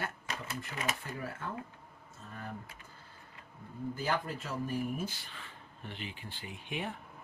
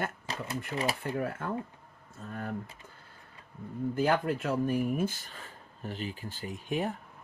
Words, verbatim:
yet, but I'm sure I'll figure it out. Um, the average on these, as you can see here,